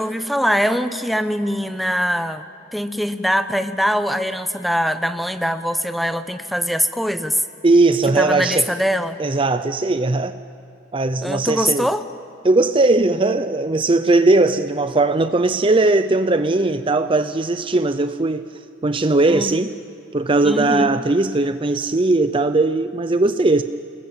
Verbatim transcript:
ouvi falar. É um que a menina tem que herdar, pra herdar a herança da, da mãe, da avó, sei lá, ela tem que fazer as coisas Isso, que aham, tava eu na lista achei. dela. Exato, isso aí, aham. Mas não Ah, tu sei se. gostou? Eu gostei, aham. Me surpreendeu, assim, de uma forma. No comecinho ele tem um draminha e tal, quase desisti, mas daí eu fui, continuei, Hum, assim, por causa da uhum. atriz que eu já conhecia e tal, daí, mas eu gostei.